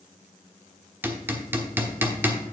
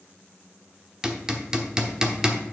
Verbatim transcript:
(no speech)